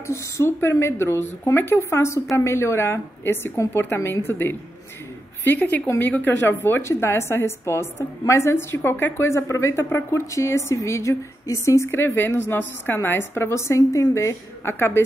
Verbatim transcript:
super medroso. Como é que eu faço para melhorar esse comportamento dele? Fica aqui comigo que eu já vou te dar essa resposta, mas antes de qualquer coisa, aproveita para curtir esse vídeo e se inscrever nos nossos canais para você entender a cabeça